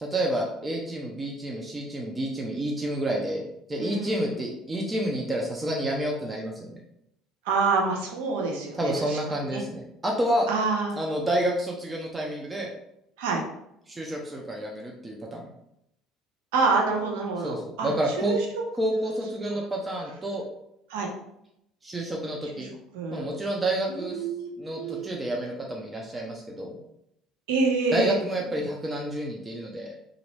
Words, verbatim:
例えば A チーム B チーム C チーム D チーム E チームぐらいで、じゃあ E チームって E チームに行ったらさすがにやめようってなりますよね。ああ、まあそうですよね。多分そんな感じですね。あとはああの大学卒業のタイミングではい就職するから辞めるっていうパターン。ああ、なるほどなるほそうそう。ど。だから就職高校卒業のパターンとはい。就職の就時、まあ、も職。ちろん大学の途中で辞める方もいらっしゃいますけど、大え学もやっぱり百何十人っているので、